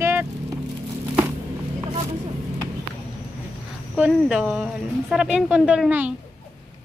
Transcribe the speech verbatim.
Kundol. Sarap yan, kundol na eh.